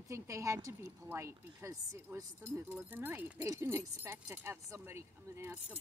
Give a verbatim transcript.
I think they had to be polite because it was the middle of the night. They didn't expect to have somebody come and ask them